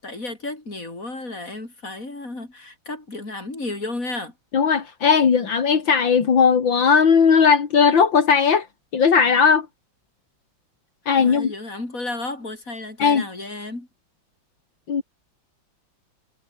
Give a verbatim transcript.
Tại da chết nhiều á là em phải ờ, cấp dưỡng ẩm nhiều vô nha. Đúng rồi. Ê, dưỡng ẩm em xài phục hồi của La, La Roche Posay á, chị có xài đó không? À Ờ, nhưng dưỡng ẩm của La Roche Posay là ê, chai nào vậy em?